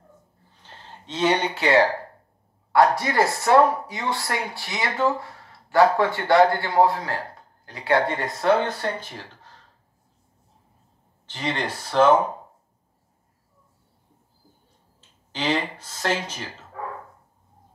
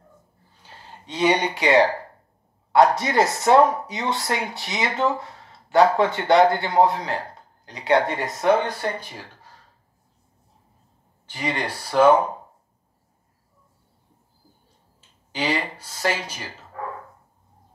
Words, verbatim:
E ele quer a direção e o sentido da quantidade de movimento. Ele quer a direção e o sentido. Direção e sentido.